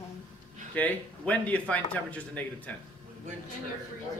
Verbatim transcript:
Okay, when do you find temperatures at negative ten? When you're freezing.